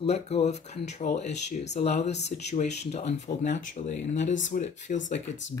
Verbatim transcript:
let go of control issues. Allow this situation to unfold naturally. And that is what it feels like it's